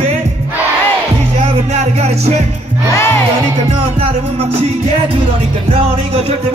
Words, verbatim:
때 시작은 나를 가르쳐 그러니까 넌 나를 못 막히게 그러니까 넌 이거 절대